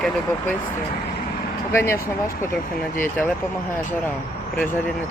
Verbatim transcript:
Любопитство. Ну, звісно, важко трохи надіяти, але допомагає жара. При жарі не